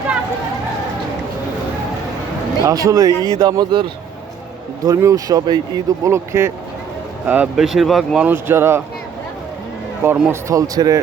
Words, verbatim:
আসলে ঈদ আমাদের ধর্মীয় উৎসব। এই ঈদ উপলক্ষে বেশিরভাগ মানুষ যারা কর্মস্থল ছেড়ে